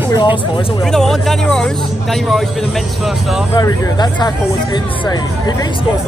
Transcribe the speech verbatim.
We asked for it. You know what? Danny Rose. Danny Rose been immense first half. Very good. That tackle was insane. If he scores.